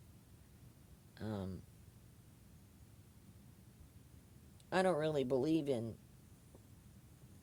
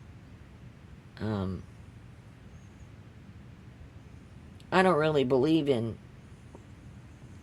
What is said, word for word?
Um, I don't really believe in